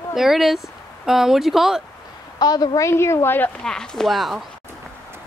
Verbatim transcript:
There it is. Uh, what'd you call it? Uh, the reindeer light up path. Wow.